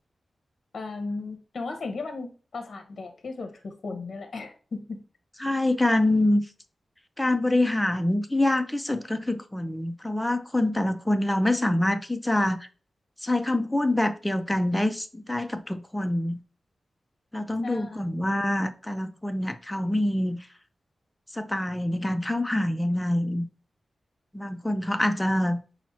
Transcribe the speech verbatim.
เอ่อแต่ว่าสิ่งที่มันประสาทแดกที่สุดคือคนนี่แหละ ใช่การการบริหารที่ยากที่สุดก็คือคนเพราะว่าคนแต่ละคนเราไม่สามารถที่จะใช้คำพูดแบบเดียวกันได้ได้กับทุกคนเราต้องใช่ดูก่อนว่าแต่ละคนเนี่ยเขามีสไตล์ในการเข้าหายังไงบางคนเขาอาจจะ